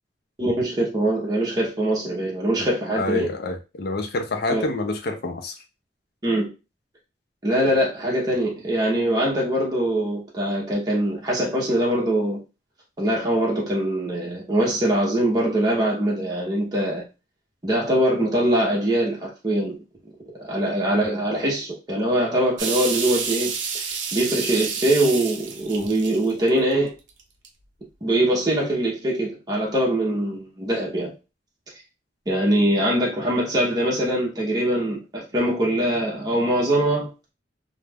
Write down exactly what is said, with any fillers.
هو ملوش خير في مصر، ملوش خير في مصر باين، ولا ملوش خير في حد باين. ايوه ايوه، اللي ملوش خير في حاتم اه. ملوش خير في مصر. امم. لا لا لا، حاجة تانية يعني. وعندك برضو بتاع كان كان حسن حسني ده برضو، الله يرحمه، برضو كان آه، ممثل عظيم برضو لأبعد مدى يعني. انت ده يعتبر مطلع أجيال حرفيا على على على حسه يعني. هو يعتبر كان هو اللي هو ايه، بيفرش الإفيه و- وبي- والتانيين ايه، بيبصي لك الإفيه كده على طبق من ذهب يعني. يعني عندك محمد سعد ده مثلا، تقريبا أفلامه كلها أو معظمها